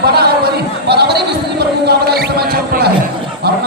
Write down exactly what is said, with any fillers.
pada hari ini para mereka istri berguna pada semacam pelayan.